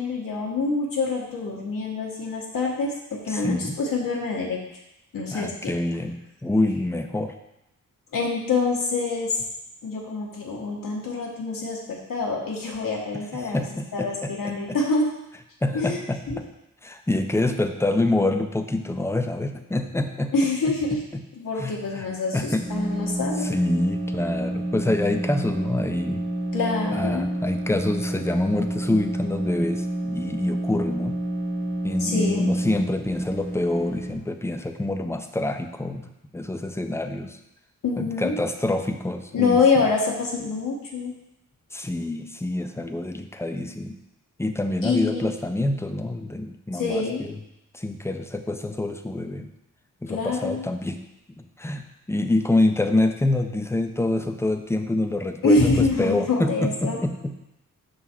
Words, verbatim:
Él lleva mucho rato durmiendo así en las tardes, porque en las noches Sí. pues él duerme derecho, no se Ah, qué despierta. bien. Uy, mejor. Entonces, yo como que, uy, tanto rato y no se ha despertado, y yo voy a revisar a ver si está respirando y todo. Y hay que despertarlo y moverlo un poquito, ¿no? A ver, a ver. Porque pues no se asusta, uno no sabe. Sí, claro. Pues hay, hay casos, ¿no? Hay, Claro, ah, hay casos, se llama muerte súbita en los bebés y, y ocurre, ¿no? Y, y uno sí, siempre piensa lo peor y siempre piensa como lo más trágico, esos escenarios ujú. catastróficos. Uy, No, y ahora sí. está pasando mucho. Sí, sí, es algo delicadísimo. Y también ha habido Y aplastamientos, ¿no? De mamás que sí, sin querer se acuestan sobre su bebé. Eso ha pasado claro. también. Y, y como internet que nos dice todo eso todo el tiempo y nos lo recuerda, pues peor. No, de eso.